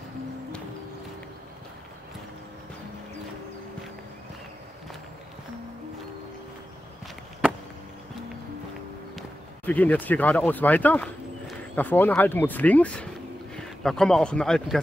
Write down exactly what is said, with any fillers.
Wir gehen jetzt hier geradeaus weiter. Da vorne halten wir uns links. Da kommen wir auch einen alten